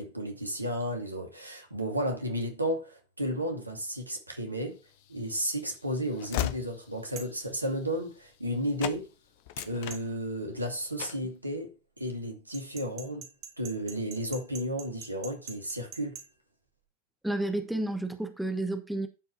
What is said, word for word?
les politiciens, les, bon, voilà, les militants, tout le monde va s'exprimer et s'exposer aux idées des autres. Donc ça, ça, ça me donne une idée euh, de la société et les différentes, les, les opinions différentes qui circulent. La vérité, non, je trouve que les opinions